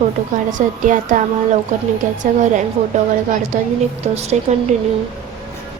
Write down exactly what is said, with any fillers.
Photo काढायसाठी आता आम्हाला लवकर निघायचं घर आहे. फोटो वगैरे काढतो आणि निघतो. Stay continue.